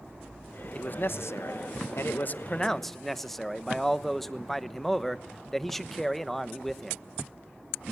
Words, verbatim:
It was necessary, and it was pronounced necessary by all those who invited him over, that he should carry an army with him.